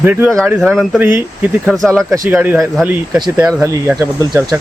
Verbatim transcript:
भेटूया गाडी झाल्यानंतरही किती खर्च आला, कशी गाडी झाली, कशी तयार झाली याच्याबद्दल चर्चा